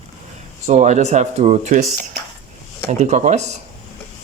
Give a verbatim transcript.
So I just have to twist anti-clockwise.